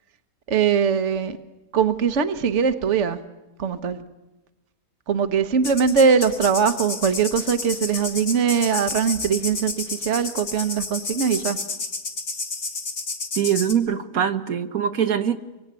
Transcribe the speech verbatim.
eh, como que ya ni siquiera estudia como tal. Como que simplemente los trabajos, cualquier cosa que se les asigne, agarran inteligencia artificial, copian las consignas y ya. Sí, eso es muy preocupante. Como que ya ni siquiera